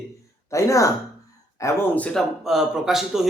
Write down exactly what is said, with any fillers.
তাই না? এবং সেটা প্রকাশিত হয়ে